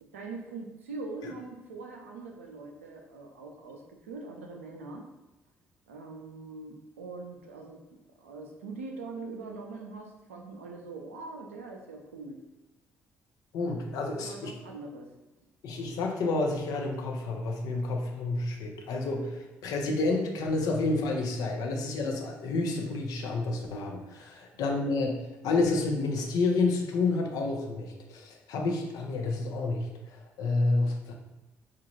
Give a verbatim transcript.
Deine Funktion haben vorher andere Leute äh, auch ausgeführt, andere Männer. Ähm, und also, als du die dann übernommen hast, fanden alle so, wow, der ist ja cool. Gut, also es, ich, ich, ich sag dir mal, was ich gerade im Kopf habe, was mir im Kopf rumschwebt. Also Präsident kann es auf jeden Fall nicht sein, weil das ist ja das höchste politische Amt, was wir haben. Dann äh, alles, was mit Ministerien zu tun hat, auch nicht. Habe ich, ah nee, das ist auch nicht. Äh, was,